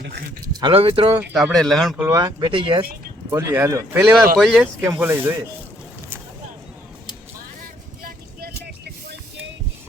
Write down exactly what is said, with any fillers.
હાલો મિત્રો, તો આપણે લહણ ફોલવા બેઠી ગયા છે. બોલીએ હાલો. પહેલી વાર ખોલીએ કેમ ફોલાઈ જોઈએ.